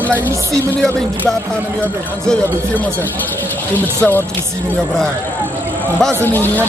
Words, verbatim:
Like you see me near being bad and you're being and so you're being famous and you would say what to see me your bride. Basini